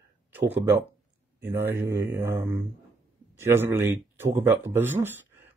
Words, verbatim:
talk about, you know, um, she doesn't really talk about the business,